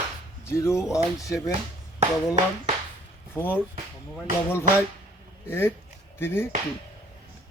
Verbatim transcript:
Zero one seven double one four double five eight three two.